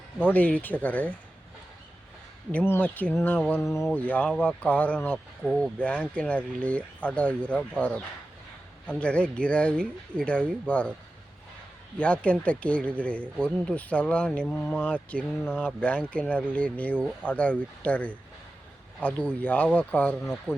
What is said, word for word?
ನೋಡಿ ವೀಕ್ಷಕರೇ, ನಿಮ್ಮ ಚಿನ್ನವನ್ನು ಯಾವ ಕಾರಣಕ್ಕೂ ಬ್ಯಾಂಕಿನಲ್ಲಿ ಅಡವಿರಬಾರದು, ಅಂದರೆ ಗಿರವಿ ಇಡವಿಬಾರದು. ಯಾಕೆಂತ ಕೇಳಿದರೆ, ಒಂದು ಸಲ ನಿಮ್ಮ ಚಿನ್ನ ಬ್ಯಾಂಕಿನಲ್ಲಿ ನೀವು ಅಡವಿಟ್ಟರೆ ಅದು ಯಾವ ಕಾರಣಕ್ಕೂ